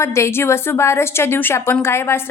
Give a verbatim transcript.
मध्ये जी वसुबारसच्या दिवशी आपण काय वाचलं